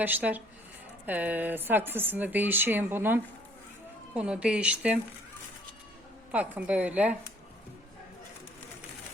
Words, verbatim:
Arkadaşlar e, saksısını değişeyim bunun. Bunu değiştim. Bakın böyle.